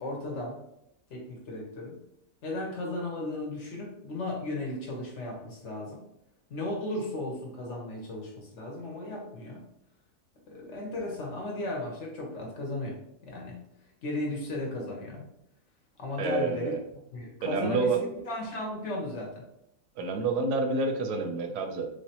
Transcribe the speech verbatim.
ortadan teknik direktörün neden kazanamadığını düşünüp buna yönelik çalışma yapması lazım. Ne olursa olsun kazanmaya çalışması lazım ama yapmıyor. Ee, enteresan ama diğer maçları çok rahat kazanıyor. Yani geriye düşse de kazanıyor. Ama derbileri Ee, önemli olan kazanabilseydi şu an şampiyondu zaten. önemli olan derbileri kazanabilmek abi zaten.